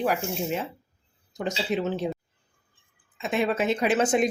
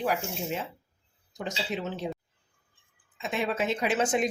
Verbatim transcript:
वाटून घेऊया, थोडंसं फिरवून घेऊया. आता हे बघा, हे खडे मसाले